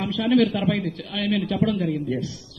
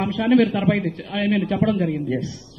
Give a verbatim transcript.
అంశాన్ని మీరు తెరపై ఐ మీన్ చెప్పడం జరిగింది.